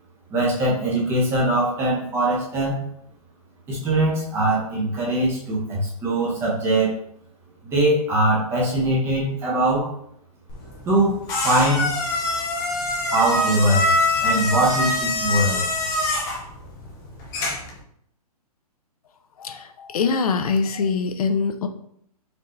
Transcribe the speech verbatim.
Western education often foster students are encouraged to explore subjects they are passionate about to find out they work and what is it more about. Yeah, I see. In